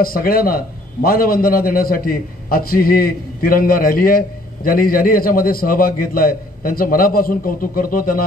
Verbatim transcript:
सगळ्यांना मानवंदना देण्यासाठी आजची ही तिरंगा रॅली आहे। ज्यांनी ज्यांनी याच्यामध्ये सहभाग घेतलाय त्यांचं मनापासून कौतुक करतो। त्यांना